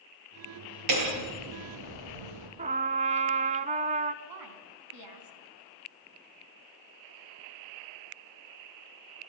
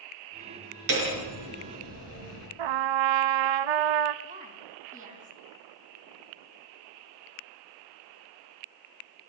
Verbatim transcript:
Yes.